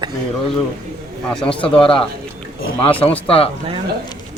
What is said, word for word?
ఈరోజు మా సంస్థ ద్వారా మా సంస్థ